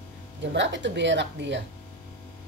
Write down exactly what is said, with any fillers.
Jam berapa itu berak dia?